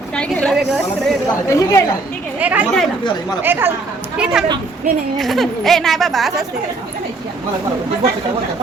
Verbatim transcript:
नाही बाबा असं असते.